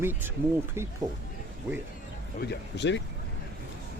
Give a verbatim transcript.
Meet more people. Weird. There we go. Receiving.